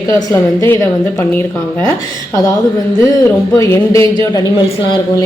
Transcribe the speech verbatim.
ஏக்கர்ஸில் வந்து இதை வந்து பண்ணியிருக்காங்க. அதாவது வந்து ரொம்ப என்டேஞ்சர்ட் அனிமல்ஸ்லாம் இருக்கும்